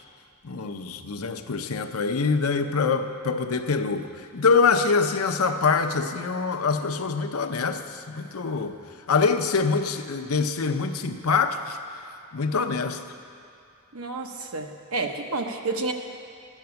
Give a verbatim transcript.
uns duzentos por cento aí, daí para poder ter lucro. Então eu achei assim essa parte, assim, eu, as pessoas muito honestas, muito, além de ser muito, de ser muito simpáticos, muito honestos. Nossa, é, que bom. Eu tinha